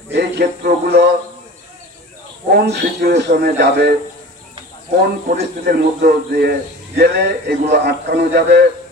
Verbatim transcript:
এই ক্ষেত্রগুলো কোন সিচুয়েশনে যাবে, কোন পরিস্থিতির মধ্যে দিয়ে গেলে এগুলো আটকানো যাবে,